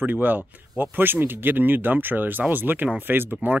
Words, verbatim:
pretty well. What pushed me to get a new dump trailer is I was looking on Facebook Market